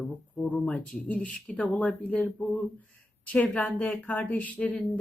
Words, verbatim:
Bu korumacı ilişkide olabilir bu. Çevrende, kardeşlerinde,